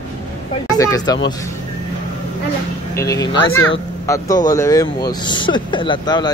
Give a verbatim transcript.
Desde que estamos en el gimnasio, a todo le vemos la tabla.